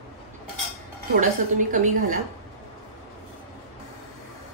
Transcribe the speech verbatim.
थोडासा तुम्ही कमी घाला.